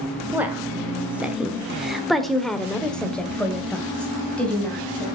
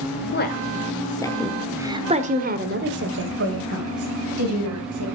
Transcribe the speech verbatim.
What? Said he. But you had another subject for your promise, did you not, sir?